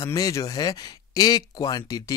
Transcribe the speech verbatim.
हमें जो है एक क्वांटिटी